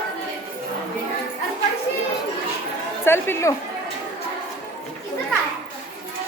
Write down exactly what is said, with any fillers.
चल पिल्लू.